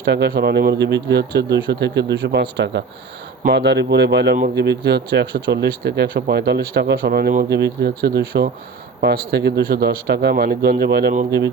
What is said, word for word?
টাকা। সোনালী মুরগি বিক্রি হচ্ছে দুইশো থেকে দুইশো পাঁচ টাকা। মাদারীপুরে ব্রয়লার মুরগি বিক্রি হচ্ছে একশো চল্লিশ থেকে একশো পঁয়তাল্লিশ টাকা। সোনালী মুরগি বিক্রি হচ্ছে দুইশো পাঁচ থেকে দুইশো দশ টাকা। মানিকগঞ্জে ব্রয়লার মুরগি